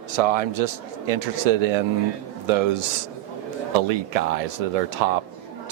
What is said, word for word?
So I'm just interested in those elite guys that are top